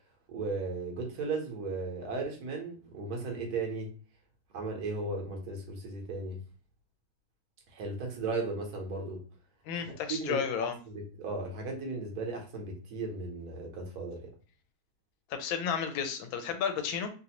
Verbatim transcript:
وجود فيلز وايرش مان، ومثلا ايه تاني عمل ايه هو مارتن سكورسيزي تاني؟ حلو، تاكسي درايفر مثلا برضو. امم الحاجات دي تاكسي بالنسبه درايفر، لي اه. احسن بكتير، اه الحاجات دي بالنسبه لي احسن بكتير من جاد فاذر يعني. طب سيبني اعمل جس، انت بتحب الباتشينو؟